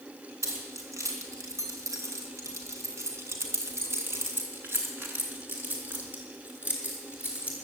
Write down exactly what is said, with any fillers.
(no speech)